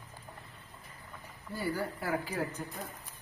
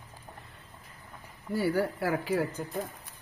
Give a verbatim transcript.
ഇനി ഇത് ഇറക്കി വെച്ചിട്ട്